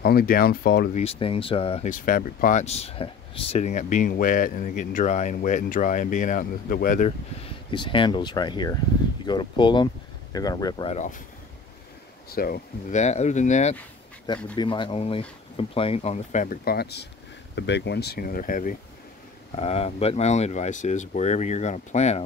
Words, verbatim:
Only downfall to these things, uh, these fabric pots, sitting at being wet and then getting dry and wet and dry and being out in the, the weather, these handles right here, you go to pull them, they're going to rip right off. So that, other than that, that would be my only complaint on the fabric pots, the big ones. You know, they're heavy. Uh, but my only advice is wherever you're going to plant them,